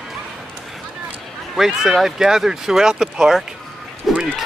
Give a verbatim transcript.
weights that I've gathered throughout the park. When you